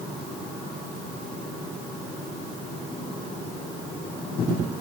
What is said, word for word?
(no speech)